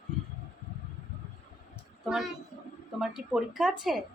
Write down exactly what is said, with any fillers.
তোমার তোমার কি পরীক্ষা আছে?